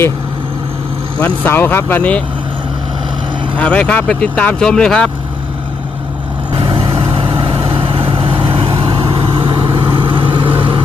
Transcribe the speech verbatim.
วันเสาร์ครับวันนี้ไปครับไปติดตามชมเลยครับ